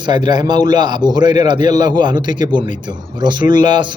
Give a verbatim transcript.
সাইদ রাহিমাহুল্লাহ আবু হুরায়রা রাদিয়াল্লাহু আনহু থেকে বর্ণিত রাসূলুল্লাহ